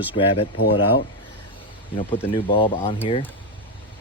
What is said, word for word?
Just grab it, pull it out, you know, put the new bulb on here.